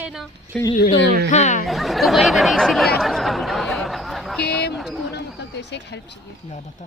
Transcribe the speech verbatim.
no? तो हाँ तो वही मैंने इसीलिए कि मुझको ना मतलब तेरे से एक हेल्प चाहिए।